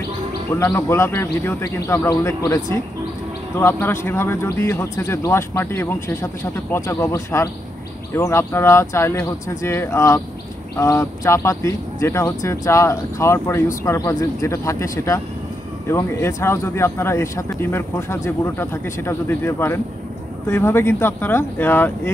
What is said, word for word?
অন্যান্য গোলাপের ভিডিওতে কিন্তু আমরা উল্লেখ করেছি। তো আপনারা সেভাবে যদি হচ্ছে যে দোআঁশ মাটি এবং সেই সাথে সাথে পচা গোবর সার এবং আপনারা চাইলে হচ্ছে যে চা পাতি যেটা হচ্ছে চা খাওয়ার পরে ইউজ করার পর যেটা থাকে সেটা, এবং এছাড়াও যদি আপনারা এর সাথে ডিমের খোসার যে গুঁড়োটা থাকে সেটা যদি দিতে পারেন, তো এইভাবে কিন্তু আপনারা